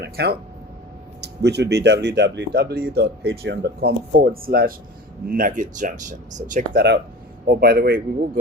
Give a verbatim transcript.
account, which would be www.patreon.com forward slash Nugget Junction. So check that out. Oh, by the way, we will go